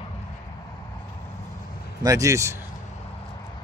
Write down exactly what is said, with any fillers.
Надеюсь,